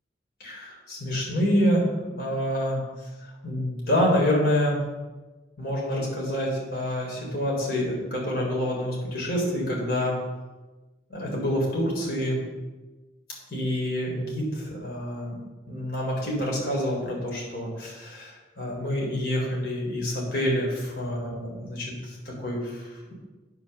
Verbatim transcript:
Смешные, а, да, наверное, можно рассказать о ситуации, которая была в одном из путешествий, когда это было в Турции, и гид, а, нам активно рассказывал про то, что, а, мы ехали из отеля в, а, значит, такой в